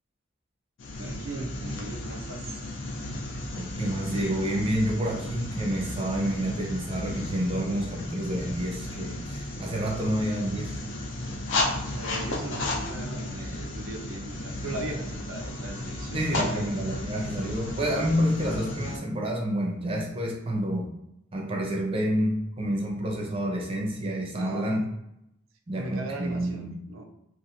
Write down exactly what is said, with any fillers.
Tranquilo, ¿cómo estás? ¿Qué más, Diego? Bien, bien, yo por aquí, que me estaba, imagínate, me estaba repitiendo algunos capítulos de Ben diez, que hace rato no veía Ben diez. La de diez es una película en estos días bien, la- pero la vieja, esa es la, la de Sí, Netflix. sí, la primera, la primera que salió. Pues, a mí me parece que las dos primeras temporadas son buenas. Ya después, cuando al parecer Ben comienza un proceso de adolescencia y está más Ajá, grande, sí, ya como como que la como animación, que ¿no?